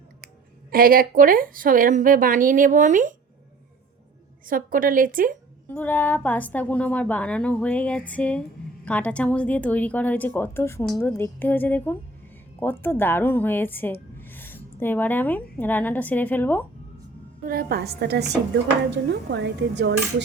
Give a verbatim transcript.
এক এক করে সব এরমভাবে বানিয়ে নেব আমি সব কটা লেচি। বন্ধুরা পাস্তাগুলো আমার বানানো হয়ে গেছে, কাঁটা চামচ দিয়ে তৈরি করা হয়েছে, কত সুন্দর দেখতে হয়েছে দেখুন, কত দারুণ হয়েছে। তো এবারে আমি রান্নাটা সেরে ফেলবো। পাস্তাটা সিদ্ধ করার জন্য কড়াইতে জল